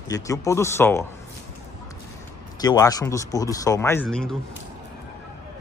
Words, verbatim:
E aqui o pôr do sol, ó. Que eu acho um dos pôr do sol mais lindos